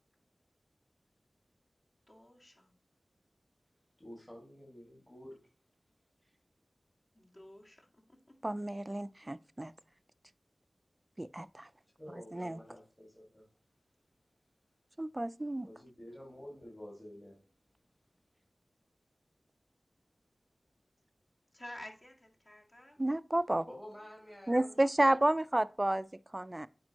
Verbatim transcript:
तोषाम तोषाम Good. Dosham Pamelin Hafnet Vi äta Bazı Çon bazı nemi Bazı دیرم مود می‌بازه چرا اذیتت کرده؟ نه بابا نصف شبا میخواد بازی کنه